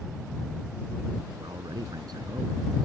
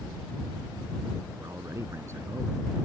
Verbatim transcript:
Already Frank said, "Oh."